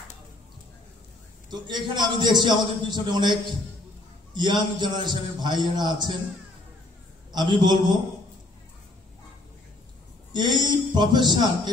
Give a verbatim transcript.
তো এখানে আমি দেখছি আমাদের পিছনে অনেক ইয়াং জেনারেশনের ভাইয়েরা আছেন। আমি বলবো এই প্রফেশন